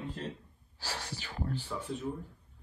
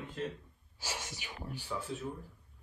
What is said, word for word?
Shit. This is yours. Sausage yours?